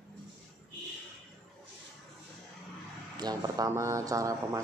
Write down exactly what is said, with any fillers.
Yang pertama, cara pemasangan